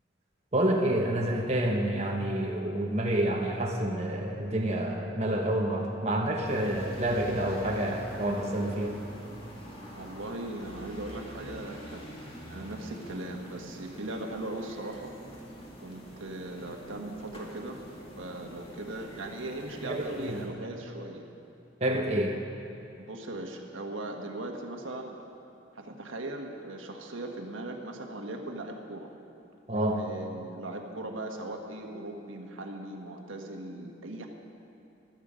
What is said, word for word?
بقول لك ايه، انا زهقان يعني ودماغي يعني حاسس ان الدنيا ملل اول ما ما عندكش لعبه كده او حاجه نقعد نتسلى فيها. والله انا عايز اقول لك حاجه. انا نفس الكلام، بس في لعبه حلوه قوي الصراحه. كنت لعبتها من فتره كده. فلو كده يعني هي هي مش لعبه لعبه قوي، هي ايه؟ الغاز شويه. لعبه ايه؟ بص يا باشا، هو دلوقتي مثلا هتتخيل شخصيه في دماغك، مثلا وليكن لعيب كوره. اه. إيه، لعيب كوره بقى، سواء ايه، اوروبي، محلي، معتزل، اي